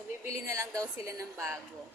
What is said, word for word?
Bibili na lang daw sila ng bago.